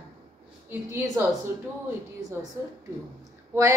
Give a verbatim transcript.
It is also two. It is also two. Why